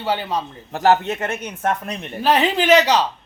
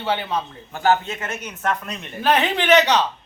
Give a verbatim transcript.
वाले मामले, मतलब आप ये करें कि इंसाफ नहीं मिलेगा? नहीं मिलेगा।